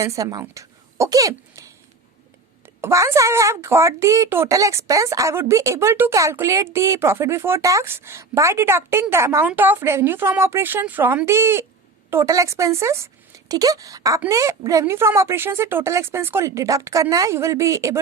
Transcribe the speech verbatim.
amount. Okay. Once I have got the total expense, I would be able to calculate the profit before tax by deducting the amount of revenue from operation from the total expenses. ठीक है, आपने revenue from operation से total expense को deduct करना है. You will be able